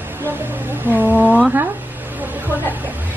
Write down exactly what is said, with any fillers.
อ๋อฮะเป็นคนแบบ